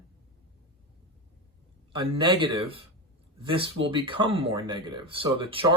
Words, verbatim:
a negative, this will become more negative. So the chart